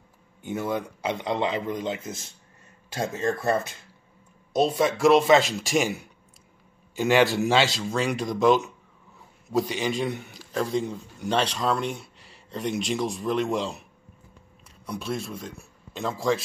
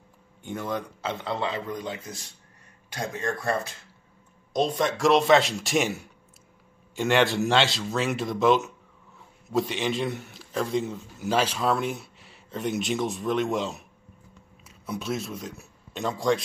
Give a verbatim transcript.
You know what? I, I, I really like this type of aircraft. Old fat, good old-fashioned tin. It adds a nice ring to the boat with the engine. Everything with nice harmony. Everything jingles really well. I'm pleased with it. And I'm quite